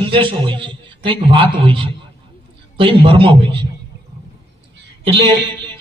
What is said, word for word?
સંદેશો હોય છે, કંઈક વાત હોય છે, કંઈ મર્મ હોય છે. એટલે